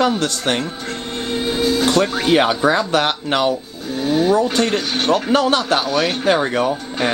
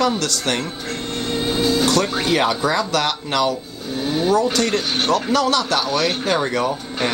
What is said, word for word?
on this thing. Click, yeah, grab that. Now rotate it. Oh, no, not that way. There we go. And